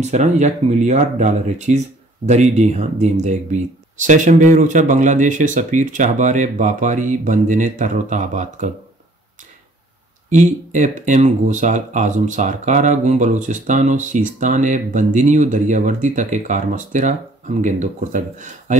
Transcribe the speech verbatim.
सरान यक milliard dollar चीज दरी डीहा दीम देख बीत सेशंबे रोचा बांग्लादेश सफीर चाहबारे बापारी बंदने तर्रोताबाद कब ई एफ एम गोसाल आजम सारकारा गुम बलूचिस्तान और सीस्तान बंदिनियो दरियावर्दी तक कारमस्तिरा हम गेंदो कुर्तग